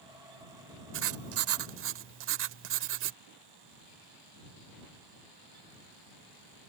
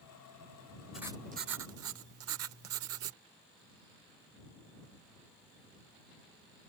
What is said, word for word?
(no speech)